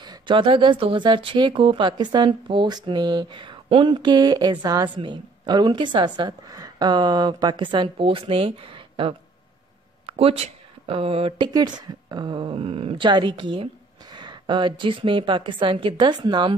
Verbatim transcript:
चौदह अगस्त दो हज़ार छह को पाकिस्तान पोस्ट ने उनके एजाज़ में और उनके साथ साथ पाकिस्तान पोस्ट ने आ, कुछ टिकट्स जारी किए जिसमें पाकिस्तान के दस नाम